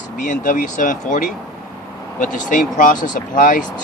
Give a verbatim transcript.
B M W seven forty, but the same process applies